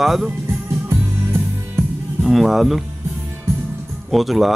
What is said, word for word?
lado, um lado, outro lado.